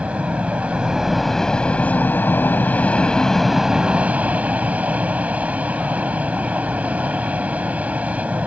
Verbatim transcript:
(no speech)